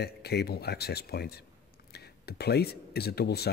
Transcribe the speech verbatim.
cable access point. The plate is a double-sided